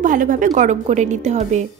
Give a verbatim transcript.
ভালোভাবে গরম করে নিতে হবে।